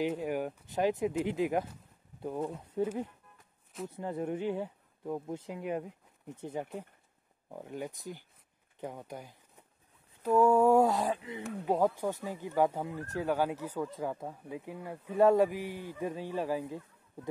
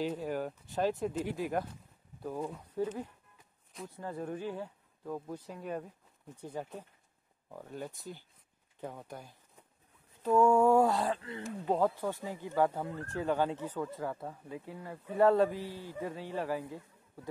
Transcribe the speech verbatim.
शायद से दे ही देगा, तो फिर भी पूछना ज़रूरी है, तो पूछेंगे अभी नीचे जाके और लेट्स सी क्या होता है। तो बहुत सोचने की बात, हम नीचे लगाने की सोच रहा था, लेकिन फ़िलहाल अभी इधर नहीं लगाएंगे,